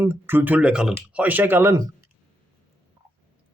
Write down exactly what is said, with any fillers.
Kültürle kalın. Hoşça kalın.